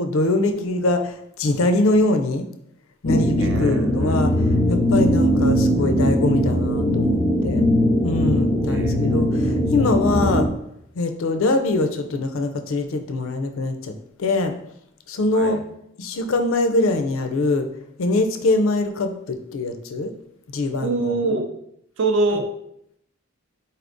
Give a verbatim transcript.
どよめきが地鳴りのように鳴り響くのはやっぱりなんかすごい醍醐味だなと思って、うん、なんですけど、今は、えーと、ダービーはちょっとなかなか連れてってもらえなくなっちゃって、そのいっしゅうかんまえぐらいにある エヌエイチケー マイルカップっていうやつ ジーワン のちょうど